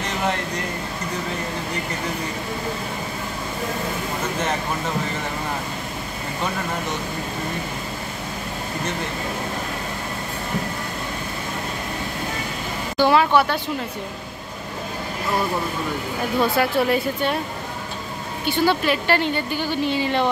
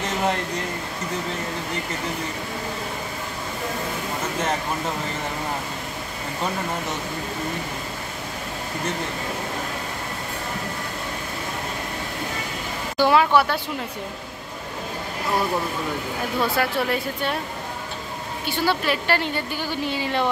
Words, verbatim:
ভাই যে খিদে পেয়ে গেছে, যে খেতে দিই হঠাৎ এক ঘন্টা হয়ে গেল, এখন আসে এক ঘন্টা না দশ মিনিট দুই মিনিট খিদে পেয়ে। তোমার কথা শুনেছে, আমার কথা শুনেছে। ধোসা চলে এসেছে, কি সুন্দর প্লেটটা নিজের দিকে নিয়ে নিলে।